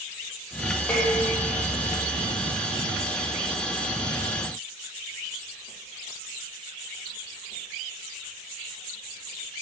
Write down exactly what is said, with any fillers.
(no speech)